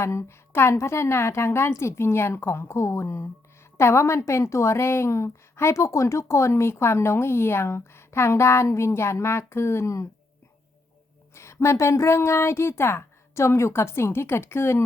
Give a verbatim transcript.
การพัฒนาทางด้านจิตวิญญาณของคุณแต่ว่ามันเป็นตัวเร่งให้พวกคุณทุกคนมีความโน้มเอียงทางด้านวิญญาณมากขึ้นมันเป็นเรื่องง่ายที่จะจมอยู่กับสิ่งที่เกิดขึ้น